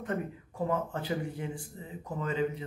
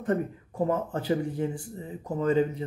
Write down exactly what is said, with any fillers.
Tabii koma açabileceğiniz, koma verebileceğiniz